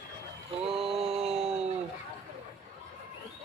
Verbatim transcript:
Oh.